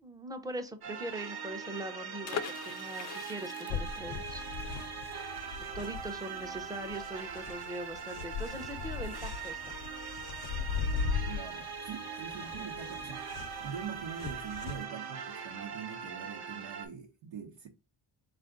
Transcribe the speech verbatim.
No, por eso prefiero irme por ese lado, digo, porque no quisiera escoger entre ellos. Toditos son necesarios, toditos los veo bastante. Entonces el sentido del pacto está. Sí, yo más que nada el sentido del pacto pues, también tiene que ver el tema de, de